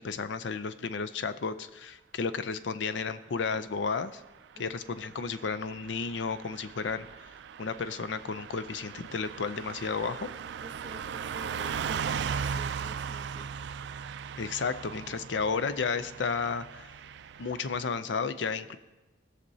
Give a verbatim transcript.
empezaron a salir los primeros chatbots que lo que respondían eran puras bobadas, que respondían como si fueran un niño, como si fueran una persona con un coeficiente intelectual demasiado bajo. Es cierto, sí, exactamente, sí, sí, sí, sí. Exacto, mientras que ahora ya está mucho más avanzado, ya incluso